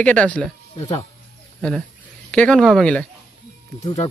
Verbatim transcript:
কেটা আছিলে এটা কেখন ঘৰ ভাঙিলে দুটা